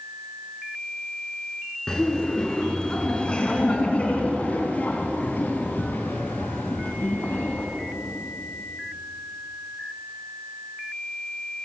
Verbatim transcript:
(no speech)